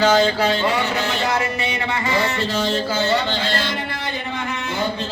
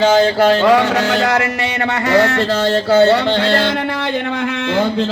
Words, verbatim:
नायकाय नमः ओम ब्रह्मचारिण्ये नमः ओम विनायकाय नमः ओम गजाननाय नमः ओम